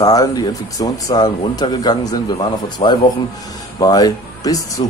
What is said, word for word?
Zahlen, die Infektionszahlen runtergegangen sind. Wir waren noch vor zwei Wochen bei bis zu